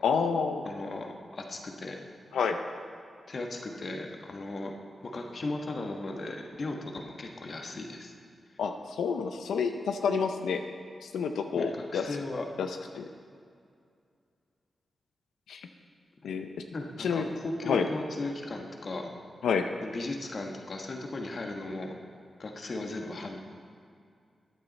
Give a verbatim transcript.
ああ。あの、厚くて。はい。手厚くて、あの、ま、学費もタダなので、寮とかも結構安いです。あ、そうなんです。それ助かりますね。住むとね、こ、学やす生は安くて。え、え、なんちなみか公共はい。交通機関とか、はい。美術館とかそういうとこに入るのも、学生は全部はん